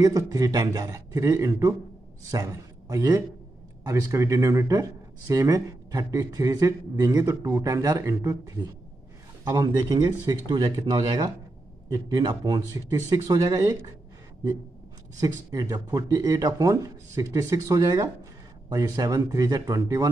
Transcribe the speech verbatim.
ये तो three time जा रहा है, थ्री इंटू सेवन, और ये अब इसका भी डिनोमिनेटर सेम है, थर्टी थ्री से देंगे तो टू टाइम जा रहा है इंटू थ्री। अब हम देखेंगे सिक्स टू जाए कितना हो जाएगा, एटीन अपॉन सिक्सटी सिक्स हो जाएगा एक, ये सिक्स एट जा forty eight upon sixty six हो जाएगा, और ये सेवन थ्री जा ट्वेंटी वन